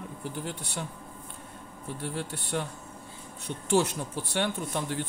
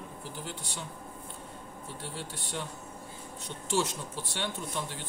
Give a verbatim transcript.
подивитися, подивитися, що точно по центру, там де від